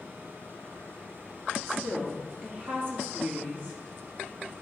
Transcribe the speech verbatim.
Still, it has its beauties.